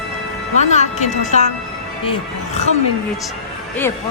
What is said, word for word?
Манай акийн тулаан ээ бурхан минь гэж ээ